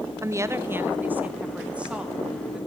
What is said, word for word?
On the other hand, if they say pepper and salt,